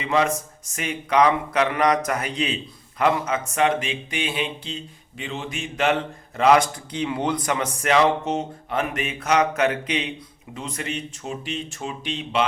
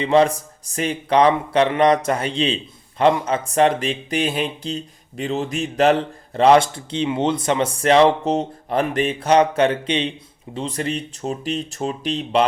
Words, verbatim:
विमर्श से काम करना चाहिए। हम अक्सर देखते हैं कि विरोधी दल राष्ट्र की मूल समस्याओं को अनदेखा करके दूसरी छोटी छोटी बात